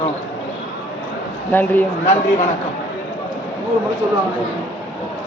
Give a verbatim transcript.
நன்றி நன்றி வணக்கம். நூறு முறை சொல்லுவாங்க.